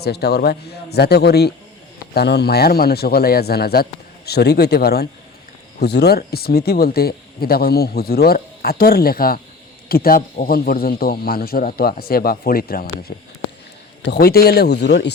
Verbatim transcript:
চেষ্টা করবা যাতে করি তানোর মায়ার মানুষ সকল আইয়া জানাজাত শরিক হইতে পারেন। হুজুরর স্মৃতি বলতে কিতা কইমু হুজুরর আতর লেখা কিতাব এখন পর্যন্ত মানুষের আত আছে বা ফরিত্রা মানুষের। তো হইতে গেলে হুজুরর